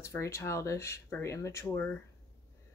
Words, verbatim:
It's very childish, very immature.